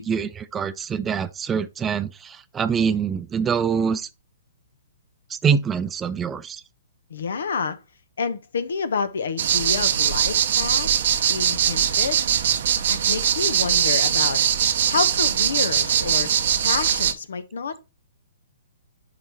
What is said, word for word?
you in regards to that certain, I mean, those statements of yours. Yeah. And thinking about the idea of life paths being hinted has made me wonder about how careers or passions might not